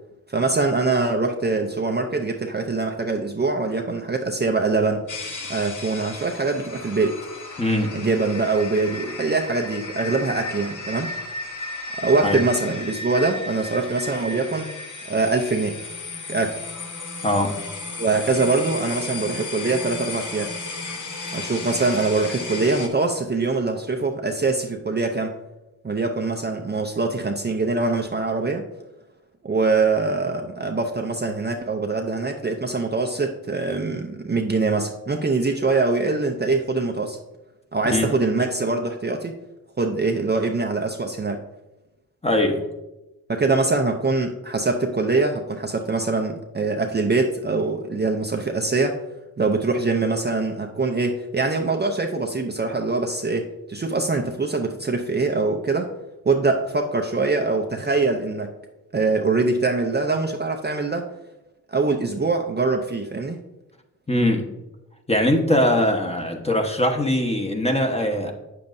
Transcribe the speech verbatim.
فمثلا انا رحت السوبر ماركت، جبت الحاجات اللي انا محتاجها الاسبوع، وليكن حاجات اساسيه بقى، لبن، آه، تونه، شويه حاجات بتبقى في البيت، امم. جبن بقى وبيض، اللي هي الحاجات دي اغلبها اكل يعني. تمام. واكتب ايوه. مثلا الاسبوع ده انا صرفت مثلا وليكن آه، ألف جنيه اكل. اه. وهكذا برضو انا مثلا بروح الكليه ثلاث اربع ايام، اشوف مثلا انا بروح الكليه متوسط اليوم اللي هصرفه اساسي في الكليه كام، وليكن مثلا مواصلاتي خمسين جنيه لو انا مش معايا عربيه، وبفطر مثلا هناك او بتغدى هناك، لقيت مثلا متوسط آم، مية جنيه مثلا، ممكن يزيد شويه او يقل، انت ايه خد المتوسط، او عايز تاخد امم. الماكس برضو احتياطي، خد ايه اللي هو ابني على اسوأ سيناريو. ايوه. فكده مثلا هتكون حسبت الكليه، هتكون حسبت مثلا آه، اكل البيت او اللي هي المصاريف الاساسيه، لو بتروح جيم مثلا هتكون ايه، يعني الموضوع شايفه بسيط بصراحه، اللي هو بس ايه تشوف اصلا انت فلوسك بتتصرف في ايه او كده، وابدا فكر شويه او تخيل انك اوريدي بتعمل ده. لو مش هتعرف تعمل ده اول اسبوع جرب فيه، فاهمني؟ امم. يعني انت ترشح لي ان انا